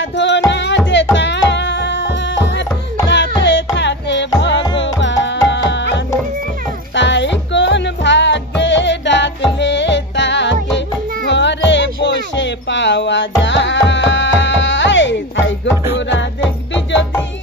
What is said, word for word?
সাধনা যে তার তাতে থাকে ভগবান, তাই কোন ভাগ্যে ডাকলে তাকে ঘরে বসে পাওয়া যায়। তাই গো তোরা দেখবি যদি